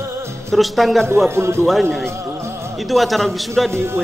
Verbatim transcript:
Terus tanggal dua puluh dua-nya itu itu acara wisuda di